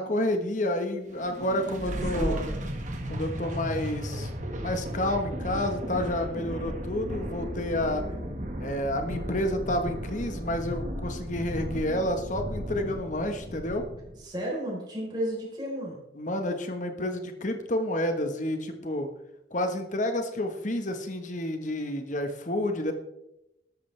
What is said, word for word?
correria, aí agora como eu tô, quando eu tô mais, mais calmo em casa, tá, já melhorou tudo, voltei a... É, a minha empresa estava em crise, mas eu consegui reerguer ela só entregando lanche, entendeu? Sério, mano? Tinha empresa de quê, mano? Mano, eu tinha uma empresa de criptomoedas e, tipo, com as entregas que eu fiz, assim, de, de, de iFood,